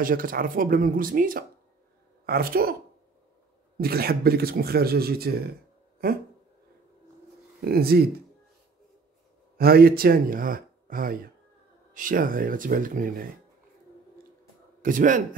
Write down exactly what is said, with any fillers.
حاجه كتعرفوها بلا ما نقول سميتها، عرفتوه ديك الحبه اللي كتكون خارجه جيت ها نزيد. ها هي الثانيه، ها ها هي شتيها، ها هي غتبان لك من هنايا كتبان.